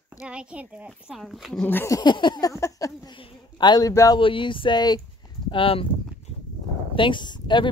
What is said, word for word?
No, I can't do it. Sorry. No, I'm not doing it. Eiley Bell, will you say um, thanks, everybody?